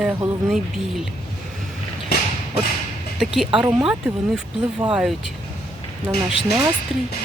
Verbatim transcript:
головний біль. От такі аромати, вони впливають на наш настрій.